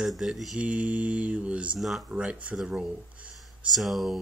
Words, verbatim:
said that he was not right for the role. So